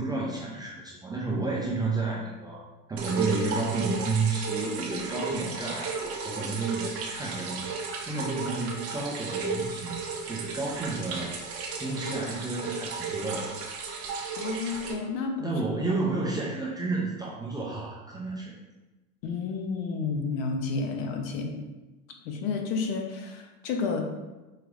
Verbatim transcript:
不知道以前是什么情况，但是我也经常在那个它本地的一些招聘公司、一些招聘网站，包括一些看这些东西，因为这个东西招这个就是招聘的公司啊，这些还挺多的。但我因为我没有现实的真正找工作哈，可能是。嗯，了解了解。我觉得就是这个